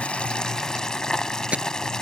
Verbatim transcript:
(no speech)